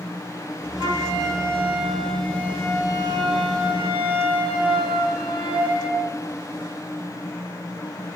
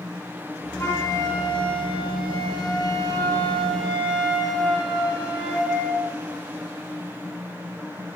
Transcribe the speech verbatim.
(no speech)